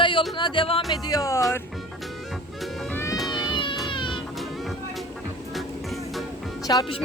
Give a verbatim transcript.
Yoluna devam ediyor. Çarpışma